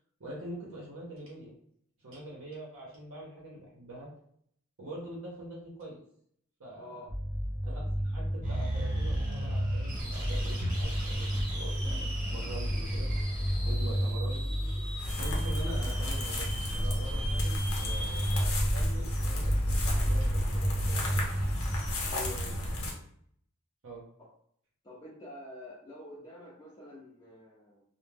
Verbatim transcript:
ولكن ممكن تبقى شغلانه جانبيه، شغلانه جانبيه عشان بعمل حاجه انا بحبها، وبرضه بتدخل دخل كويس. ف اه انا مثلا قعدت بتاع سنتين ولا حاجه بلعب تنس في اعدادي، لعبت بطولات يعني، اتمرنت وكده، كنت وقتها مرنت. دي شغلانه انا حاببها برضه. انا برضه حابب اكمل ايوه. اه. طب انت لو قدامك مثلا